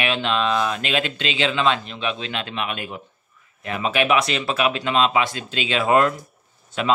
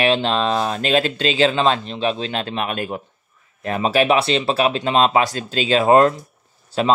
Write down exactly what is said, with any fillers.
Ngayon, uh, negative trigger naman yung gagawin natin mga kalikot. Kaya magkaiba kasi yung pagkakabit ng mga positive trigger horn sa mga